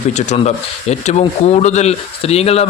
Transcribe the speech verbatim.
ിട്ടുണ്ട് ഏറ്റവും കൂടുതൽ സ്ത്രീകളുടെ